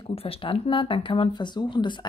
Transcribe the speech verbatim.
gut verstanden hat, dann kann man versuchen, das